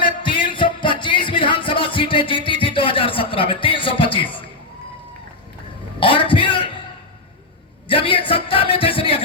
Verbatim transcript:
तीन सौ पच्चीस विधानसभा सीटें जीती थी दो हज़ार सत्रह में, तीन सौ पच्चीस। और फिर जब ये सत्ता में थे श्री